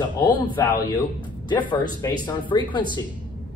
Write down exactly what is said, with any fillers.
The ohm value differs based on frequency.